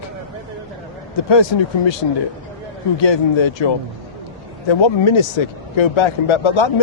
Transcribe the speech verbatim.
The person who commissioned it, who gave them their job, then what minister go back and back? But that